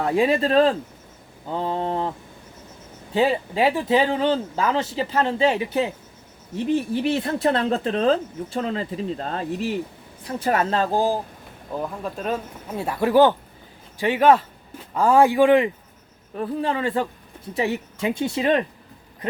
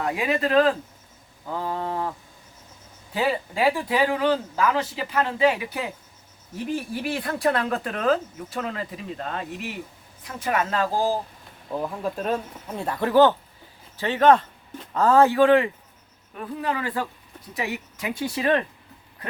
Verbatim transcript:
아, 얘네들은 어 대, 레드 대루는 만 원씩에 파는데 이렇게 입이 입이 상처 난 것들은 육천 원에 드립니다. 입이 상처가 안 나고 어, 한 것들은 합니다. 그리고 저희가 아 이거를 어, 흥남원에서 진짜 이 쟁취씨를